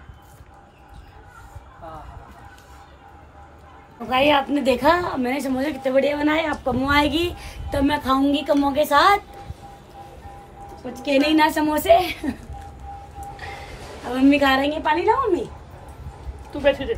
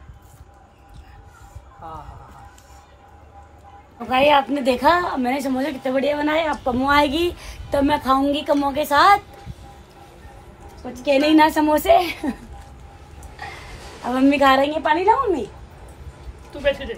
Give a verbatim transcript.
तो भाई आपने देखा मैंने समोसे कितने बढ़िया बनाए। अब कमो आएगी तब मैं खाऊंगी कमो के साथ। कुछ कहने ही ना समोसे। अब मम्मी खा रही है। पानी लाओ मम्मी, तू बैठ।